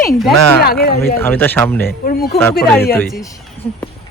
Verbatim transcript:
আমি তো সামনে, ওর মুখোমুখি দাঁড়িয়ে আছিস।